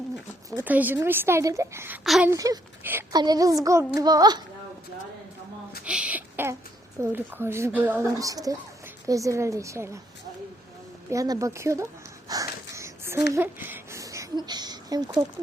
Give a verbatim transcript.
taşınmışlar dedi. Annem, anne nasıl korktu baba. Evet, böyle korktu, böyle olan çıktı. Gözleri öyle şeyler. Bir anda bakıyordu. Sonra hem korktum.